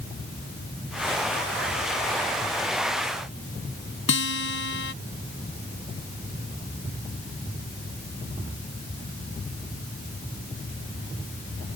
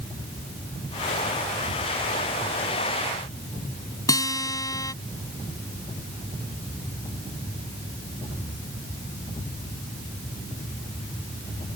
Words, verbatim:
(no speech)